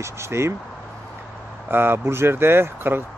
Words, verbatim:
işleyim. Bu жерде